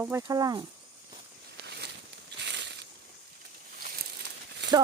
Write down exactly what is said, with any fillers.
เอาไว้ข้างล่าง